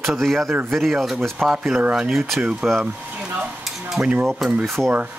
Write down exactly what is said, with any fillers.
to the other video that was popular on YouTube um, when you were open before.